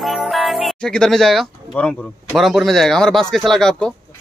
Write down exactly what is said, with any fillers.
किधर में जाएगा? बरहमपुर। बरहमपुर में जाएगा। हमारा बस कैसा लगा आपको?